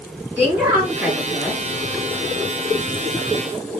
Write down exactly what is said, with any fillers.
Ding dong, cried the parrot.